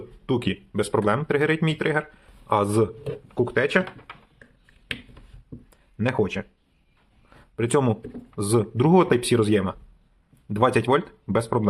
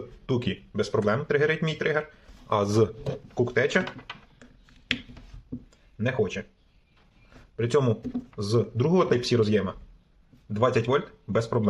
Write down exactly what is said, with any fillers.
Тукі без проблем тригерить мій тригер, а з Куктеча не хоче. При цьому з другого Type-C роз'єма двадцять вольт без проблем.